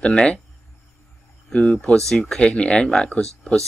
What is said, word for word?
tên này cứ positive case này anh bạn positive